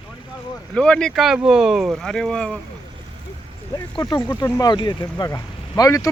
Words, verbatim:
लोणी काळभोर. अरे वा वा, कुठून कुठून माऊली येतात बघा. माऊली